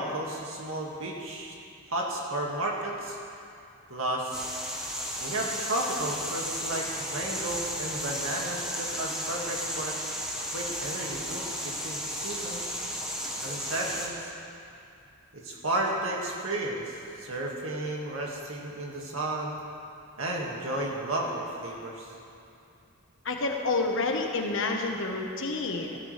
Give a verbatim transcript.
Those small beach huts or markets. Plus, we have tropical fruits like mangoes and bananas that are perfect for quick energy boost between seasons and sessions. It's fun to experience surfing, resting in the sun, and enjoying local flavors. I can already imagine the routine.